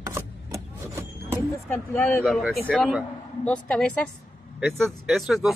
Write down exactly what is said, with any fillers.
Estas cantidades de lo reserva. Que son dos cabezas. Esto es, eso es dos